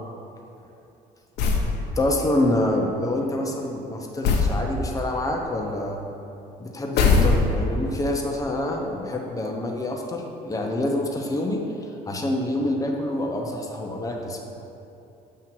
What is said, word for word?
انت اصلا آه، لو انت مثلا ما فطرتش عادي مش فارقه معاك، ولا بتحب تفطر؟ يعني في ناس مثلا، انا بحب لما اجي افطر يعني لازم افطر في يومي، عشان اليوم اللي باكله ابقى مصحصح وابقى مركز فيه.